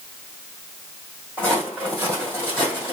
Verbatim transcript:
(no speech)